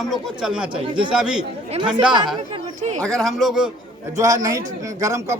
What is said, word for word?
हम लोग को चलना चाहिए। जैसे अभी ठंडा है, अगर हम लोग जो है नहीं गर्म कपड़ा